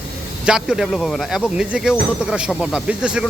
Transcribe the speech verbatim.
জাতীয় ডেভেলপ হবে না এবং নিজেকেও উন্নত করা সম্ভব না। বিজনেসের কোনো